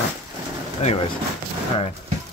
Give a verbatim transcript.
Anyways, alright.